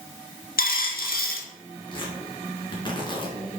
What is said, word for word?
(no speech)